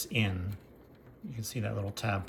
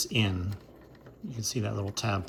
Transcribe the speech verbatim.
in. You can see that little tab